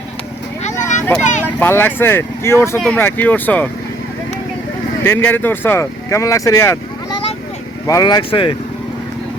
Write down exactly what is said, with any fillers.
ভালো লাগছে? কি উঠছো তোমরা, কি উঠছো? ট্রেন গাড়িতে উঠছো, কেমন লাগছে রিয়াদ? ভালো লাগছে।